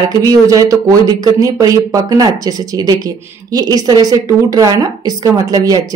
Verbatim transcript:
Dark भी हो जाए तो कोई दिक्कत नहीं, पर ये पकना अच्छे से चाहिए। देखिए ये इस तरह से टूट रहा है ना, इसका मतलब ये अच्छे